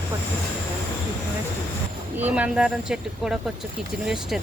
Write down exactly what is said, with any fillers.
ఈ మందారం చెట్టుకు కూడా కొంచెం కిచెన్ వేస్ట్